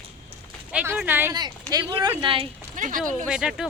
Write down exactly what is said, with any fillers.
এইটোৰ নাই, এইবোৰৰ নাই, কিন্তু ৱেডাৰটো